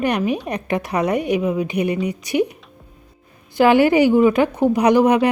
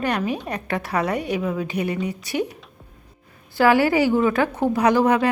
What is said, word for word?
আমি একটা থালায় এভাবে ঢেলে নিচ্ছি। চালের এই গুঁড়োটা খুব ভালোভাবে